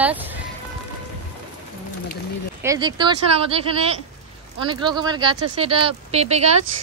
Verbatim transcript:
এই দেখতে পাচ্ছেন আমাদের এখানে অনেক রকমের গাছ আছে। এটা পেঁপে গাছ,